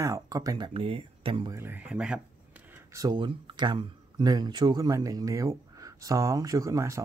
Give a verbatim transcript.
เก้าก็เป็นแบบนี้เต็มมือเลยเห็นไหมครับศูนย์กำหนึ่งชูขึ้นมาหนึ่งนิ้วสองชูขึ้นมาสอง